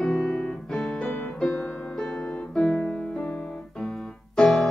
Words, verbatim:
(no speech)